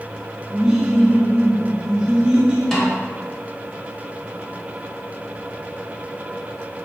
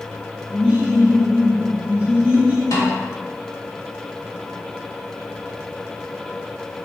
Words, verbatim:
(no speech)